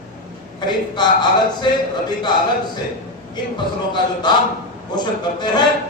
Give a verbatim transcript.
खरीफ का अलग से, रबी का अलग से, इन फसलों का जो दाम घोषित करते हैं